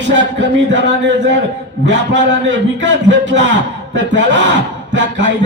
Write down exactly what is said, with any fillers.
कमी दराने जर व्यापाराने विकत घेतला तर त्याला त्या कायद्या